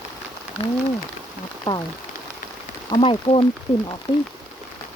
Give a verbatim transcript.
โอ้ตายเอาไม้โกนปิ่นออกสิ